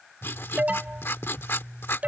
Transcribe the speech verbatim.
(no speech)